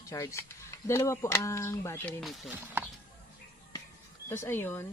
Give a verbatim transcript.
charge. Dalawa po ang battery nito. Tapos ayun,